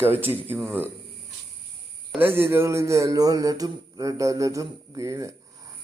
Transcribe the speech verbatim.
കവച്ചിരിക്കുന്നത്. പല ജില്ലകളിൽ യെല്ലോ അലർട്ടും റെഡ് അലർട്ടും ഗ്രീൻ